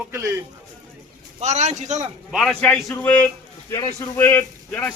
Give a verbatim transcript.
बाराशे ऐंशी रुपये तेराशे रुपये तेराशे